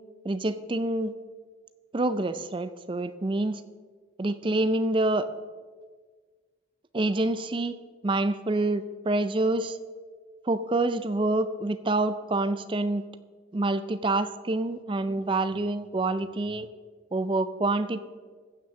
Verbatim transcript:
rejecting progress, right? So it means reclaiming the agency, mindful pressures, focused work without constant multitasking, and valuing quality over quantity